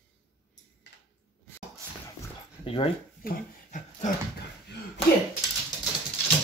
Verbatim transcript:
Are you ready? Yeah.